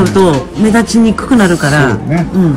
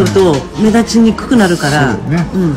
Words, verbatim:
と目立ちにくくなるから。そうね。うん。